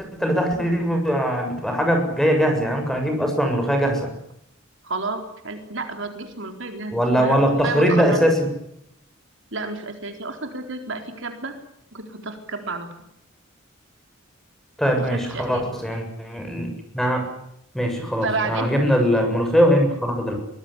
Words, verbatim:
الحته اللي تحت دي بتبقى بتبقى حاجه جايه جاهزه، يعني ممكن اجيب اصلا ملوخيه جاهزه. خلاص يعني لا ما تجيبش ملوخيه جاهزه، ولا ولا انا زي ما التخريط ده بقول اساسي؟ لا مش اساسي اصلا، كده كده بقى في كبه ممكن تحطها في الكبه على طول. طيب ماشي مش اساسي. خلاص يعني. نعم. ماشي خلاص، آه، فبعدين جبنا الملوخيه وهي متخرطه دلوقتي.